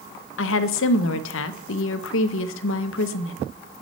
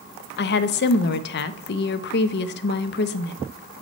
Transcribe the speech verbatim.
I had a similar attack the year previous to my imprisonment.